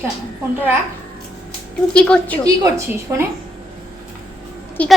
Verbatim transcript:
কেন ফোনটা রাখ। তুমি কি করছো? কি করছিস ফোনে?